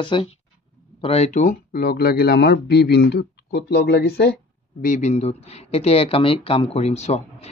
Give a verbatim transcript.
আছে ধৰা এইটো লগ লাগিল আমাৰ বি বিন্দুত ক'ত লগ লাগিছে বি বিন্দুত এতিয়া এক আমি কাম কৰিম চোৱা